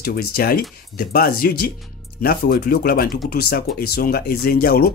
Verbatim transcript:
bwe zikyali The Buzz U G naffe we tuli okulaba nti tukutuusako ensonga ez'enjawulo